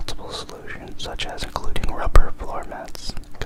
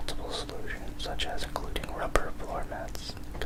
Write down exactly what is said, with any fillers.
multiple solutions, such as including rubber floor mats,